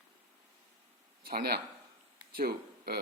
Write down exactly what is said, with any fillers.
产量就呃